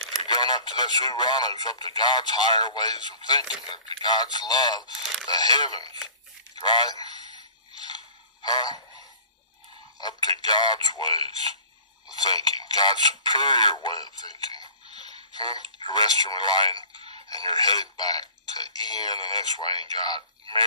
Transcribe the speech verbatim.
Going up to this Uranus, up to God's higher ways of thinking, up to God's love, the heavens, right? Huh? Up to God's ways of thinking, God's superior way of thinking. Huh? You're resting, relying, and you're headed back to Ian and S-Way and God.